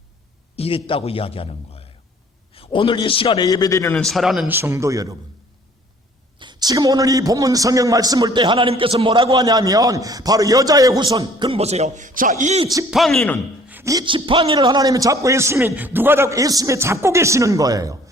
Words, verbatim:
이랬다고 이야기하는 거예요. 오늘 이 시간에 예배드리는 사랑하는 성도 여러분, 지금 오늘 이 본문 성경 말씀을 때 하나님께서 뭐라고 하냐면 바로 여자의 후손. 그럼 보세요. 자, 이 지팡이는 이 지팡이를 하나님이 잡고 예수님이 누가 잡고 예수님이 잡고 계시는 거예요.